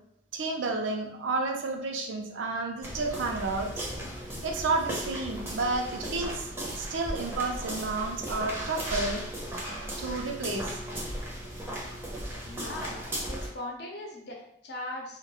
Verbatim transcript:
team building, online celebrations, and digital hangouts. It's not the same, but it feels still in-person nouns are tougher to replace. Yeah, like spontaneous de- chats